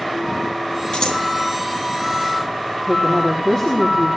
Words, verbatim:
Take another person with you.